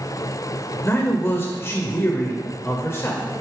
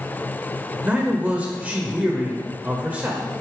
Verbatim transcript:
Neither was she weary of herself.